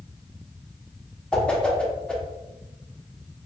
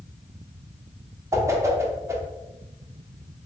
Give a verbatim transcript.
(no speech)